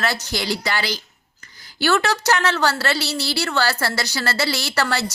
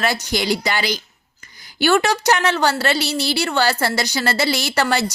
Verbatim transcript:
ರಾಜ್ ಹೇಳಿದ್ದಾರೆ. YouTube channel ಒಂದರಲ್ಲಿ ನೀಡಿರುವ ಸಂದರ್ಶನದಲ್ಲಿ ತಮ್ಮ